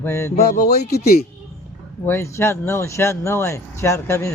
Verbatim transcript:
बाबा वय किती? वय शहाण्णव शहाण्णव आहे. चार कमी